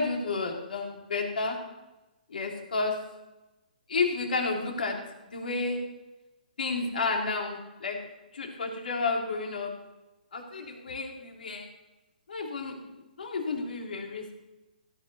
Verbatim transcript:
do was um, better. Yes, because if we kind of look at the way things are now, like for children who are growing up, I'll say the way we were, not even, not even the way we were raised.